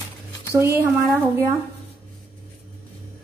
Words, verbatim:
सो ये हमारा हो गया